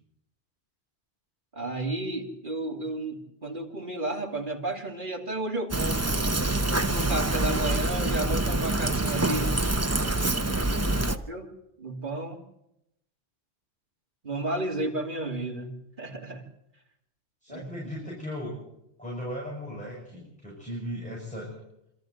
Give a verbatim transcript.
Aí eu, eu quando eu comi lá, rapaz, me apaixonei, até hoje eu como. No café da manhã, eu já boto uma facazinha ali, viu? No pão. Normalizei pra minha vida. Você acredita que eu, quando eu era moleque, que eu tive essa